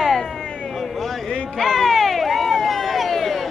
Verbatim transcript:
All right, incoming. Hey.